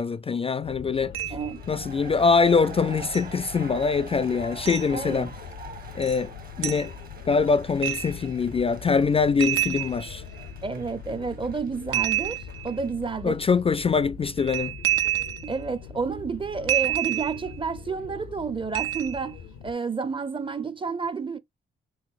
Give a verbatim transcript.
zaten ya. Hani böyle nasıl diyeyim, bir aile ortamını hissettirsin bana yeterli yani. Şey de mesela e, yine galiba Tom Hanks'in filmiydi ya. Terminal diye bir film var. Evet, evet, o da güzeldir. O da güzeldir. O çok hoşuma gitmişti benim. Evet, onun bir de e, hadi gerçek versiyonları da oluyor aslında. E, zaman zaman geçenlerde bir